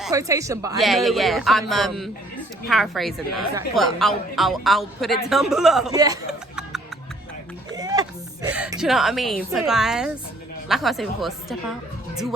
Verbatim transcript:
quotation, but yeah, I know yeah, yeah. I'm um, paraphrasing that. Exactly. Well, I'll, I'll, I'll put it down below. Yeah. Yes. Do you know what I mean? So, guys, like I was saying before, step up, do